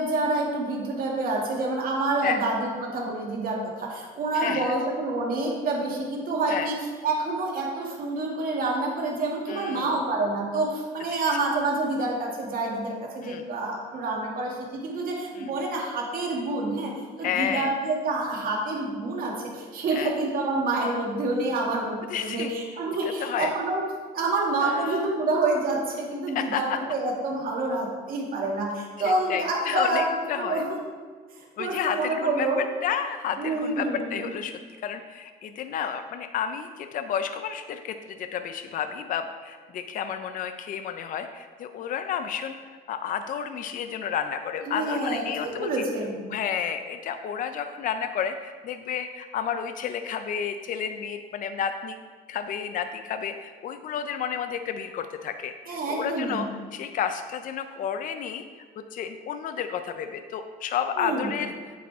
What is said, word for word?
যারা একটু বৃদ্ধ টাইপের আছে যেমন আমার হ্যাঁ। দাদুর কথা বলি, দিদার কথা। উনার হ্যাঁ, হ্যাঁ। বয়স এখন অনেকটা বেশি কিন্তু হয় হ্যাঁ। কি এখনো এত সুন্দর করে রান্না করে যেমনটি আমার হুম। মাও পারে না। তো মানে আচ্ছা, আ আচ্ছা। মাঝে, মাঝে দিদার কাছে যাই, দিদার কাছে যে হুম। আ একটু রান্না করা শিখি। কিন্তু যে হুম। বলে না হাতের গুণ, হ্যাঁ? তো দিদার হ্যাঁ। যে একটা হাতের গুণ আছে সেটা হ্যাঁ। কিন্তু আমার মায়ের মধ্যেও নেই, আমার মধ্যেও নেই। মানে সে তো হয়। এখনো আমার মা হ্যাঁ। পর্যন্ত বুড়া হয়ে যাচ্ছে কিন্তু দিদা কিন্তু এত ভালো রাঁধতেই পারে না। তো সেটাই, আচ্ছা অনেকটা হয়। ওই যে প্রশ্ন হাতের গুণ হলো ব্যাপারটা, হাতের হুম, গুণ হুম, ব্যাপারটাই হুম। হলো সত্যি। কারণ এদের না মানে আমি যেটা বয়স্ক মানুষদের ক্ষেত্রে যেটা বেশি ভাবি বা দেখে আমার মনে হয়, খেয়ে মনে হয় যে ওরা না ভীষণ আ আদর মিশিয়ে যেন রান্না করে। আদর মানে হ্যাঁ, এই ঠিক অর্থে বলছি বলেছেন। হ্যাঁ, এটা ওরা যখন রান্না করে দেখবে আমার ওই ছেলে খাবে, ছেলের মেয়ে মানে নাতনি খাবে, নাতি খাবে। ওইগুলো ওদের মনের মধ্যে একটা ভিড় করতে থাকে। হ্যাঁ, তো ওরা যেন একদমই। সেই কাজটা যেন করেনি হচ্ছে অন্যদের কথা ভেবে। তো সব হুম। আদরের